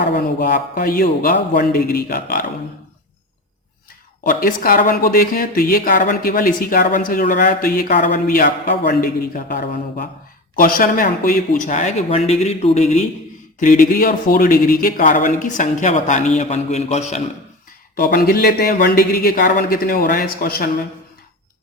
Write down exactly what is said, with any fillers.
Carbon होगा आपका, ये होगा वन डिग्री का कार्बन। और इस कार्बन को देखें तो ये कार्बन केवल इसी कार्बन से जुड़ रहा है, तो ये कार्बन भी आपका वन डिग्री का कार्बन होगा। क्वेश्चन में हमको ये पूछा है कि one degree, two degree, three degree और फोर डिग्री के कार्बन की संख्या बतानी है अपन को इन क्वेश्चन में। तो अपन गिन लेते हैं वन डिग्री के कार्बन कितने हो रहे हैं इस क्वेश्चन में।